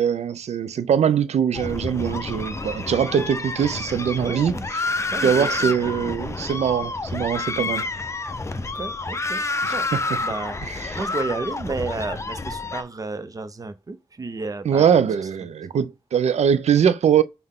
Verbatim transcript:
Euh, c'est c'est pas mal du tout, j'ai- j'aime bien. je- bah, tu iras peut-être écouter si ça te donne envie. Tu vas voir, c'est c'est marrant, c'est marrant, c'est pas mal. Ok, ok. Bon, ben, moi je dois y aller, mais, euh, mais c'était super euh, jaser un peu. Puis euh, ben, Ouais, on se se... ben écoute, avec avec plaisir pour